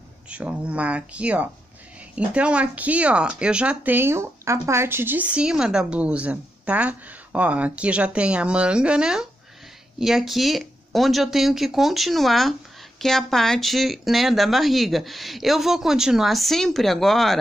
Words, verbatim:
Deixa eu arrumar aqui, ó. Então, aqui, ó, eu já tenho a parte de cima da blusa, tá? Ó, aqui já tem a manga, né? E aqui, onde eu tenho que continuar, que é a parte, né, da barriga. Eu vou continuar sempre agora